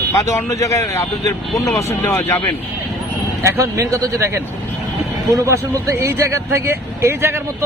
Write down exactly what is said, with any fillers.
বাদে অন্য জায়গায় আপনাদের পুনর্বাসন দেওয়া যাবেন? এখন মেন কথা হচ্ছে দেখেন, পুনর্বাসন বলতে এই জায়গার থেকে এই জায়গার মতো